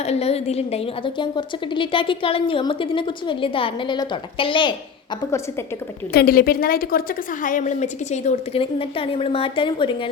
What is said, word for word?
എല്ലാം ഇതിലുണ്ടായിരുന്നു. അതൊക്കെ ഞാൻ കുറച്ചൊക്കെ ഡിലീറ്റാക്കി കളഞ്ഞു. നമുക്ക് ഇതിനെക്കുറിച്ച് വലിയ ധാരണയില്ലല്ലോ, തുടക്കല്ലേ, അപ്പോൾ കുറച്ച് തെറ്റൊക്കെ പറ്റൂല. കണ്ടില്ലേ, പെരുന്നാളായിട്ട് കുറച്ചൊക്കെ സഹായം നമ്മൾ ഉമ്മച്ചിക്ക് ചെയ്ത് കൊടുത്തിരിക്കുന്നത്. എന്നിട്ടാണ് നമ്മൾ മാറ്റാനും ഒരുങ്ങാൻ